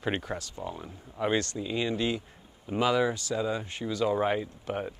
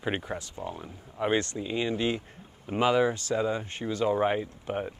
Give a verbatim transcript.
pretty crestfallen. Obviously Andy, the mother, Seta, she was all right, but